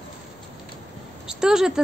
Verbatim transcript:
Что же это